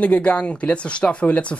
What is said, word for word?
gegangen, die letzte Staffel, letzte